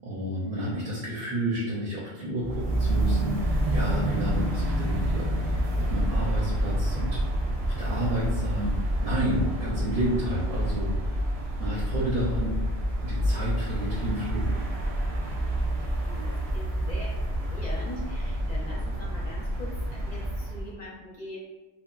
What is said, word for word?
Und man hat nicht das Gefühl, ständig auf die Uhr gucken zu müssen. Ja, wie lange muss ich denn hier auf meinem Arbeitsplatz und auf der Arbeit sein? Nein, ganz im Gegenteil. Also, man hat Freude daran und die Zeit vergeht wie im Flug. Sehr inspirierend. Dann lass uns noch mal ganz kurz jetzt zu jemandem gehen,